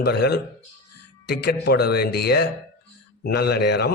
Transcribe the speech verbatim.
நண்பர்கள் டிக்கெட் போட வேண்டிய நல்ல நேரம்.